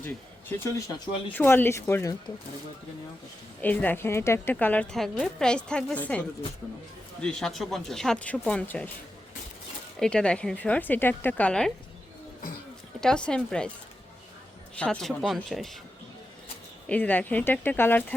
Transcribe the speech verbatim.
চুয়াল্লিশ পর্যন্ত। এই দেখেন এটা একটা কালার থাকবে, প্রাইস থাকবে সেম সাতশো পঞ্চাশ। এটা দেখেন শর্টস, এটা একটা কালার, এটাও সেম প্রাইস সাতশো পঞ্চাশ। এই যে দেখেন এটা একটা কালার